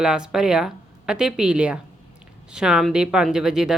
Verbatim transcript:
Glass ਭਰਿਆ ਅਤੇ ਪੀ ਲਿਆ। ਸ਼ਾਮ ਦੇ ਪੰਜ ਵਜੇ ਦਾ